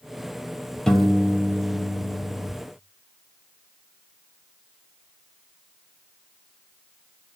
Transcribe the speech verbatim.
(no speech)